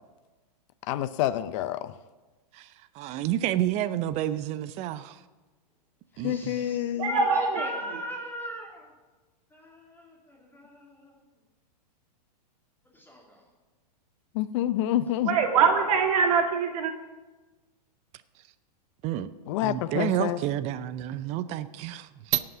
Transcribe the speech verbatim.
I'm a Southern girl. Uh, you can't be having no babies in the South. Wait, why we can't have no kids in the... Mm. What happened? Their health care down there. No, thank you.